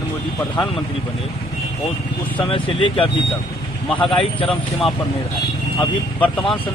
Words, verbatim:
मोदी प्रधानमंत्री बने और उस समय से लेकर अभी तक महंगाई चरम सीमा पर नहीं रहा है। अभी वर्तमान समय